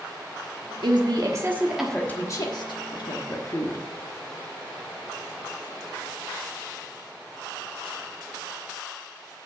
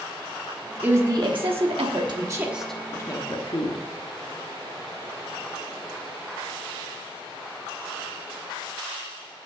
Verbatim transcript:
It was the excessive effort to be chaste which made her a prude.